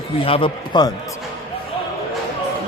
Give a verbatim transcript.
We have a punt.